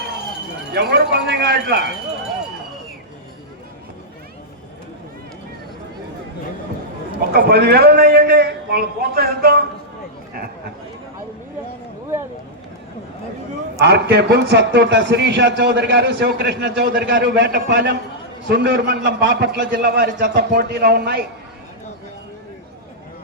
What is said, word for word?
ఎవరు పందెం కావట్లా ఒక్క పదివేలు అయ్యండి వాళ్ళు ప్రోత్సహిద్దాం. ఆర్కే బుల్ సత్తోట శిరీష చౌదరి గారు, శివకృష్ణ చౌదరి గారు, వేటపాలెం, సుండూరు మండలం, బాపట్ల జిల్లా వారి జత పోటీలో ఉన్నాయి.